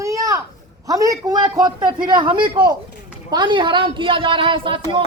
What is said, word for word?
हम ही कुएं खोदते फिरे, हम ही को पानी हराम किया जा रहा है। साथियों,